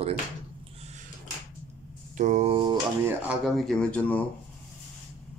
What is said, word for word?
করে। তো আমি আগামী গেমের জন্য